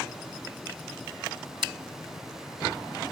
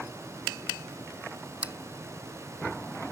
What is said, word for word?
(no speech)